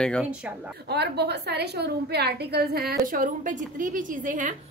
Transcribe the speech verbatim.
इंशाल्लाह। और बहुत सारे शोरूम पे आर्टिकल्स हैं, शोरूम पे जितनी भी चीजें हैं